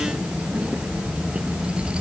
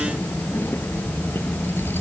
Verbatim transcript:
(no speech)